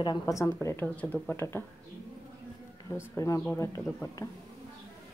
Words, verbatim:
রং পছন্দ করে। এটা হচ্ছে দুপাট্টাটা, হিউজ পরিমাণ বড় একটা দুপাট্টা।